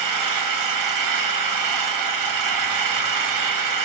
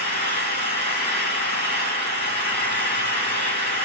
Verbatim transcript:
(no speech)